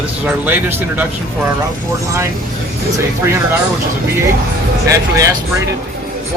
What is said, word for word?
This is our latest introduction for our outboard line. It's a three hundred R, which is a V eight, naturally aspirated.